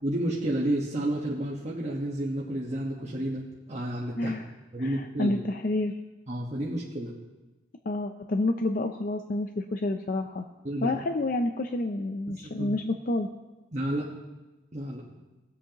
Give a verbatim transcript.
ودي مشكلة ليه الساعة الواحدة أربعة الفجر هننزل ناكل ازاي عند كشرينا آه عند التحرير فدي عند مشكلة التحرير. اه فدي مشكلة. آه، طب نطلب بقى وخلاص، أنا نفسي في كشري بصراحة. لا لا فحلو يعني الكشري، بس مش مش بطال. لا لا لا لا